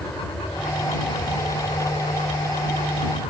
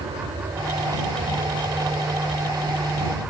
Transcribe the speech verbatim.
(no speech)